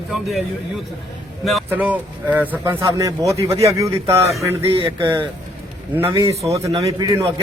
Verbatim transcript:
ਚਾਹੁੰਦੇ ਆ ਯੂਥ। ਚਲੋ ਸਰਪੰਚ ਸਾਹਿਬ ਨੇ ਬਹੁਤ ਹੀ ਵਧੀਆ ਵਿਊ ਦਿੱਤਾ ਪਿੰਡ ਦੀ, ਇੱਕ ਨਵੀਂ ਸੋਚ ਨਵੀਂ ਪੀੜ੍ਹੀ ਨੂੰ ਅੱਗੇ